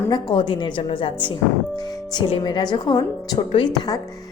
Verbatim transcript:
আমরা কদিনের জন্য যাচ্ছি। ছেলেমেয়েরা যখন ছোটই থাক